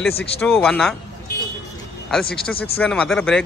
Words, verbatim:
six to one అది six to six కానీ మధ్యలో బ్రేక్